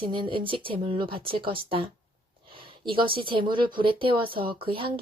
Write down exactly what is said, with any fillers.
바치는 음식 제물로 바칠 것이다. 이것이 제물을 불에 태워서 그 향기